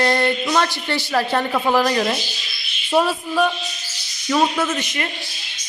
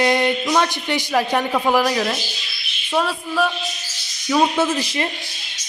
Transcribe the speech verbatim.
Ee, bunlar çiftleştiler kendi kafalarına göre. Sonrasında yumurtladı dişi.